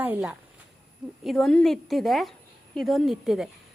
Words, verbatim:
ಇಲ್ಲ. ಇದೊಂದು ನಿಂತಿದೆ, ಇದೊಂದು ನಿಂತಿದೆ.